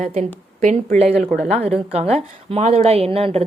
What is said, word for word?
தென் பெண் பிள்ளைகள் கூடலாம் இருக்காங்க. மாதவிடாய் என்னன்றது